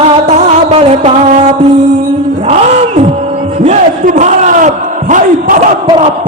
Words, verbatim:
आता बड़े पापी। राम, ये तुम्हारा भाई बहुत बड़ा